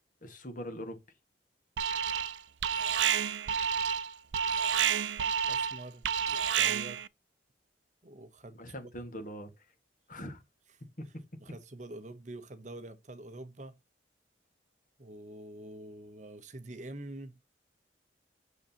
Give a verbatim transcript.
السوبر الأوروبي. اسمر وقصير وخد باشا سوبر ميتين دولار. وخد سوبر اوروبي وخد دوري ابطال اوروبا و- وسي دي ام